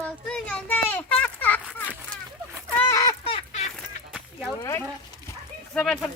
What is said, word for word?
บอกซื้อยังได้เดี๋ยวจะเป็น